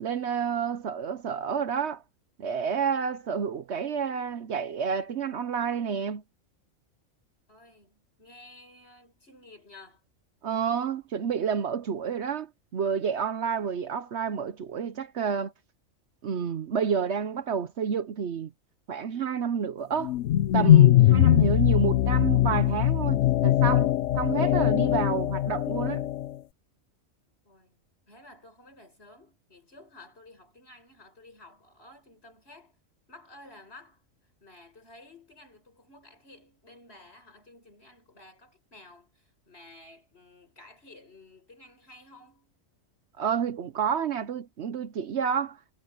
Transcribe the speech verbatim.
lên ờ, sở sở rồi đó, để ờ, sở hữu cái ờ, dạy ờ, tiếng Anh online đây nè. Ôi, nghe ờ, chuyên nghiệp nhờ. Ờ, chuẩn bị là mở chuỗi rồi đó, vừa dạy online vừa dạy offline, mở chuỗi thì chắc ờ, ừm, bây giờ đang bắt đầu xây dựng thì khoảng hai năm nữa, ơ, tầm hai năm thì hơi nhiều, một năm vài tháng thôi là xong, xong hết là đi vào hoạt động luôn á. Ôi, thế mà tôi không biết về sớm. Ngày trước hả tôi đi học tiếng Anh á, hả tôi đi học ở trung tâm khác. Mắc ơi là mắc. Mà tôi thấy tiếng Anh của tôi cũng không có cải thiện. Bên bà á, hả chương trình tiếng Anh của bà có cách nào mà ừm, cải thiện tiếng Anh hay không? Ờ thì cũng có nè, tôi tôi chỉ cho.